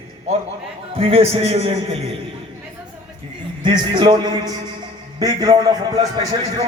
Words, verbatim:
और previous union के लिए this flow needs big round of applause specially